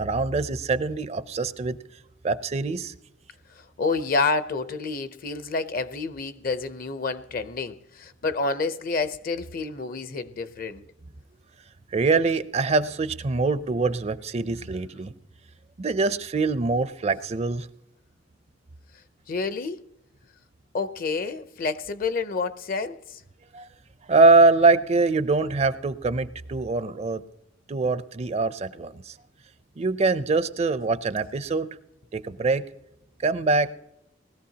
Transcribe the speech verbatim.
around us is suddenly obsessed with web series. Oh, yeah, totally. It feels like every week there's a new one trending. But honestly, I still feel movies hit different. Really, I have switched more towards web series lately. They just feel more flexible. Really? Okay, flexible in what sense? Uh, like uh, you don't have to commit two or uh, two or three hours at once. You can just uh, watch an episode, take a break, come back.